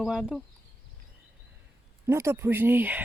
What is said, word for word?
łaду, no to później